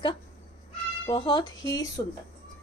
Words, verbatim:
का, बहुत ही सुंदर।